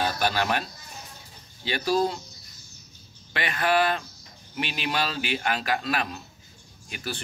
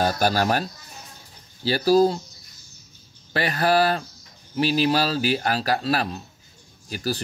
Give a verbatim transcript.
tanaman, yaitu pH minimal di angka enam itu